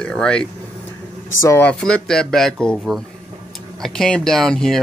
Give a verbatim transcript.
there, right? So I flipped that back over. I came down here.